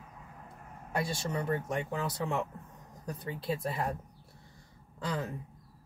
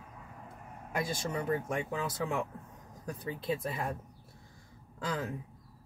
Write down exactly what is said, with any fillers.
I just remembered, like, when I was talking about the three kids I had, um,